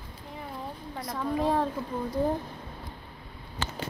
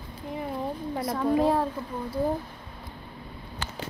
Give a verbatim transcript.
செம்மையா இருக்க போகுது.